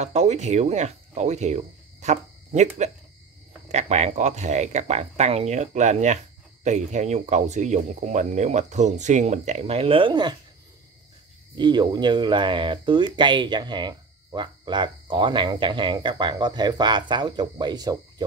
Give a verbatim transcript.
tối thiểu nha, tối thiểu thấp nhất đó các bạn có thể các bạn tăng nhớt lên nha, tùy theo nhu cầu sử dụng của mình. Nếu mà thường xuyên mình chạy máy lớn ha, ví dụ như là tưới cây chẳng hạn, hoặc là cỏ nặng chẳng hạn, các bạn có thể pha sáu mươi bảy mươi